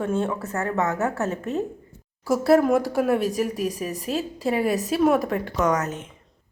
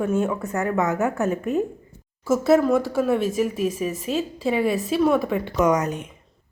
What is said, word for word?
కొని ఒకసారి బాగా కలిపి కుక్కర్ మూతకున్న విజిల్ తీసేసి తిరగేసి మూత పెట్టుకోవాలి.